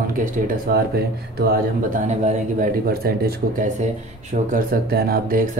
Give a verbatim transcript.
उनके status bar पे। तो आज हम बताने वाले हैं कि बैटरी परसेंटेज को कैसे शो कर सकते हैं। आप देख सकते